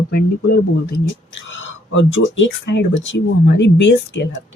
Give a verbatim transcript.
Perpendicular बोल देंगे और जो एक साइड बची वो हमारी बेस कहलाती है।